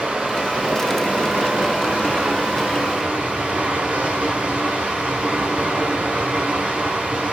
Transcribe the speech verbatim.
(no speech)